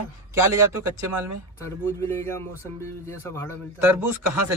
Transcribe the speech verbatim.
क्या ले जाते हो कच्चे माल में? तरबूज भी ले जा, मौसम्बी, जैसा भाड़ा मिलता है। तरबूज कहाँ से